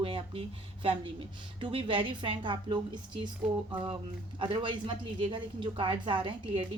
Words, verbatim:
हुए हैं अपनी फैमिली में। टू बी वेरी फ्रैंक, आप लोग इस चीज़ को अदरवाइज मत लीजिएगा, लेकिन जो कार्ड्स आ रहे हैं क्लियरली